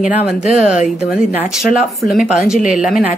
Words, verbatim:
ஏன்னா வந்து இது வந்து நேச்சுரலா ஃபுல்லுமே பதஞ்சலி எல்லாமே